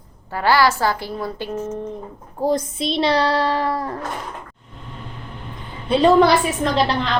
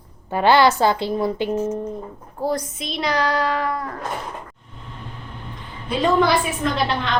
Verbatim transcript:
Tara sa aking munting kusina. Hello mga sis, magandang hapon.